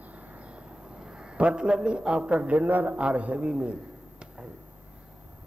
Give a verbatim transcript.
particularly after dinner or heavy meal.